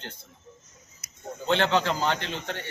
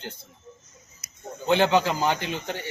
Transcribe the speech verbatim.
చేస్తున్నాం. కోలేపాక Martin Luther